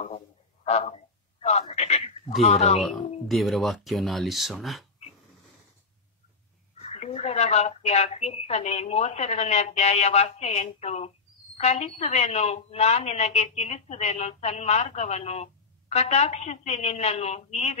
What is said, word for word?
ದೇವರ ದೇವರ ವಾಕ್ಯವನ್ನು ಆಲಿಸೋಣ. ದೇವರ ವಾಕ್ಯ ಕೀರ್ತನೆ ಮೂವತ್ತೆರಡನೇ ಅಧ್ಯಾಯ ವಾಕ್ಯ ಎಂಟು. ಕಲಿಸುವೆನು ನಾ ನಿನಗೆ ತಿಳಿಸುವೆನು ಸನ್ಮಾರ್ಗವನ್ನು, ಕಟಾಕ್ಷಿಸಿ ನಿನ್ನನ್ನು ಈ